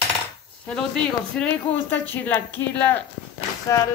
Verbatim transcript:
Te lo digo, si le gusta chilaquila, sal